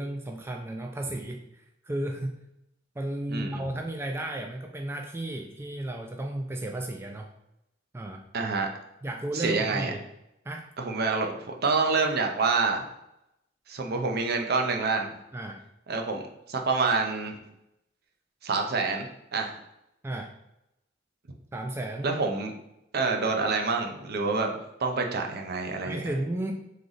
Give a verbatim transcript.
เรื่องสำคัญนะเนาะภาษีคือมันอืมเราถ้ามีรายได้อะมันก็เป็นหน้าที่ที่เราจะต้องไปเสียภาษีอะเนาะอ่าอ่าฮะอยากรู้เสีเรื่องอื่นยยังไงอ่ะๆนะผมเวลาผมต้องต้องเริ่มจากว่าสมมติผมมีเงินก้อนหนึ่งล้านอ่าเออผมสักประมาณสามแสนอ่ะอ่าสามแสนแล้วผมเออโดนอะไรมั่งหรือว่าแบบต้องไปจ่ายยังไงอะไรยังไงหมายถึง